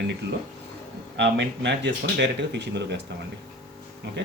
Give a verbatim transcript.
రెండింటిలో మ్యాచ్ చేసుకొని డైరెక్ట్గా ఫిష్ ఇందులోకి వేస్తామండి. ఓకే.